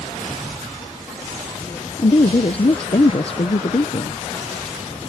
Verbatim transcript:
Indeed, it is most dangerous for you to be here.